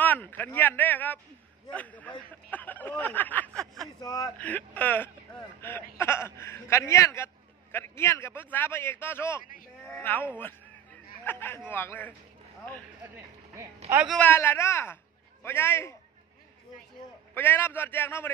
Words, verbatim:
นอนขันเย็นได้ครับเย็นกับไปโอ้ยที่สอดเออขันเย็นกับขันเย็นกับปรึกษาพระเอกต่อโชคเหงาหงวกเลยเอาคือว่าแหละเนาะพ่อใหญ่พ่อใหญ่รับสอดแจงเนาะ